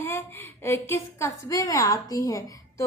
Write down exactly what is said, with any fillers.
है किस कस्बे में आती है? तो